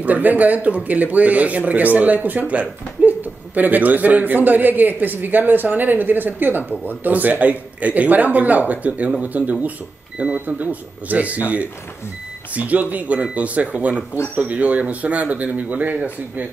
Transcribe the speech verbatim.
intervenga dentro porque le puede es, enriquecer pero, la discusión, claro, listo, pero, pero, que, pero en el fondo que, habría que especificarlo de esa manera y no tiene sentido tampoco. Entonces, o sea, hay, hay, es para una, ambos es lados. Una cuestión, es una cuestión de uso, es una cuestión de uso. O sea, sí, si, no. si yo digo en el consejo, bueno, el punto que yo voy a mencionar lo tiene mi colega, así que